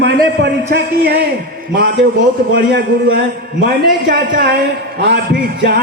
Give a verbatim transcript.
मैंने परीक्षा की है, महादेव बहुत बढ़िया गुरु है, मैंने जांचा है, आप भी जांच